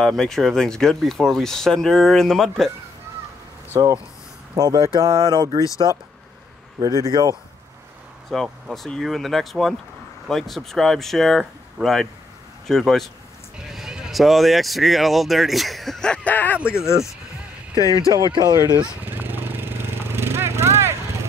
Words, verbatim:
Uh, make sure everything's good before we send her in the mud pit. So, all back on, all greased up, ready to go. So, I'll see you in the next one. Like, subscribe, share, ride. Cheers, boys. So, the X three got a little dirty. Look at this. Can't even tell what color it is.